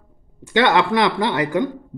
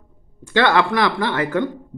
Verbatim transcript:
का अपना अपना आइकन